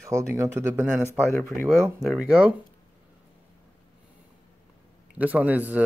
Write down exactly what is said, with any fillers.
holding onto the banana spider pretty well. There we go. This one is uh,